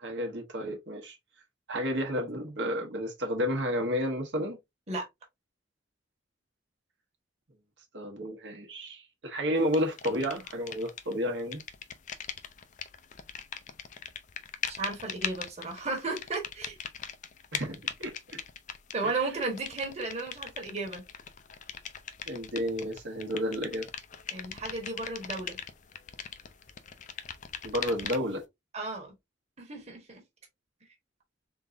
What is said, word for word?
الحاجة دي طيب ماشي. الحاجة دي إحنا بن ب بنستخدمها يوميًا مثلًا؟ لأ. ما بنستخدمهاش. الحاجة دي موجودة في الطبيعة، حاجة موجودة في الطبيعة يعني؟ مش عارفة الإجابة بصراحة. طب أنا ممكن أدّيك hint لإن أنا مش عارفة الإجابة. ادّيني مثلًا hint بدل الإجابة. الحاجة دي برّه الدولة. برّه الدولة. آه.